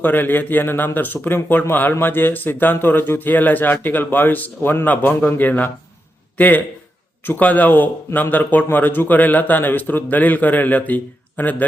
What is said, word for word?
કરેલી હતી અને નામદાર સુપ્રીમ કોર્ટમાં હાલમાં જે સિદ્ધાંતો રજૂ થયેલા છે આર્ટિકલ બાવીસ વનના ભંગ અંગેના, તે ચુકાદાઓ નામદાર કોર્ટમાં રજૂ કરેલા હતા અને વિસ્તૃત દલીલ કરેલી હતી અને